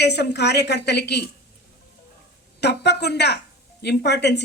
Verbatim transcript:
దేశం కార్యకర్తలకి తప్పకుండా ఇంపార్టెన్స్